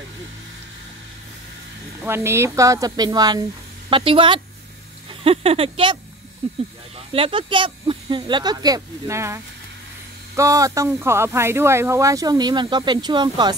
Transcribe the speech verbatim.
วันนี้ก็จะเป็นวันปฏิวัติเก็บแล้วก็เก็บแล้วก็เก็บนะคะก็ต้องขออภัยด้วยเพราะว่าช่วงนี้มันก็เป็นช่วงก่อ